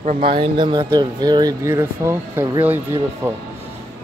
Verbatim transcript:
Remind them that they're very beautiful. They're really beautiful.